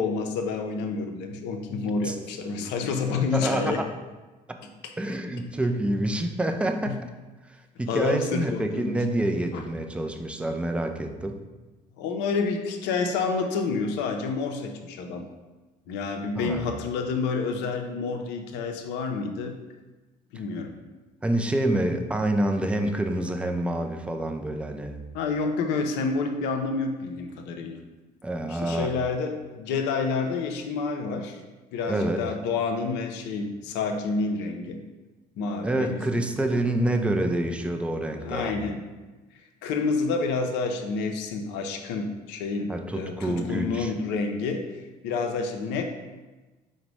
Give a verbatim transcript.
olmazsa ben oynamıyorum demiş. on kim mor yapmışlar. Böyle saçma sapan bir şey. Çok iyiymiş. Hikayesi ne peki? Ne diye yedirmeye çalışmışlar, merak ettim. Onun öyle bir hikayesi anlatılmıyor. Sadece mor seçmiş adam. Yani benim ha. hatırladığım böyle özel bir mor diye hikayesi var mıydı? Bilmiyorum. Hani şey mi? Aynı anda hem kırmızı hem mavi falan böyle hani. Ha, yok yok öyle sembolik bir anlamı yok bildiğim kadarıyla. Ee, işte şeylerde, Jedi'larda yeşil mavi var. Biraz evet. daha doğanın ve şeyin, sakinliğin rengi. Mavi. Evet, kristaline göre değişiyordu o renkler. Aynen. Kırmızı da biraz daha işte nefsin, aşkın, şeyin, ha, tutku, tutkunun rengi. Biraz daha işte ne